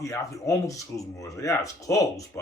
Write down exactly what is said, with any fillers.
Yeah, I think almost as cool as Memorial. Yeah, it's close, but